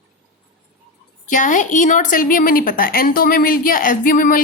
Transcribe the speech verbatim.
क्या है, ई not cell भी हमें नहीं पता, एन तो हमें मिल गया, एफ भी हमें मिल